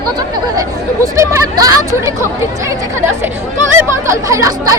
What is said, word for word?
বুঝতে পারেন না ছুরি খমকি যেখানে আছে কলাই বদল ভাই রাস্তায়